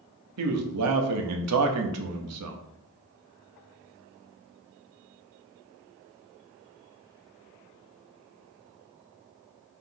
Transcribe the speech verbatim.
He was laughing and talking to himself.